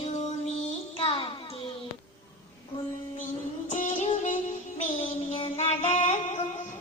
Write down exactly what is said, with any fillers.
ഭൂമി കാറ്റ് കുന്നിൻ ചെരുവിൽ മേഞ്ഞു നടക്കും